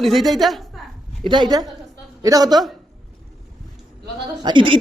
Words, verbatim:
এটা এটা এটা এটা এটা কত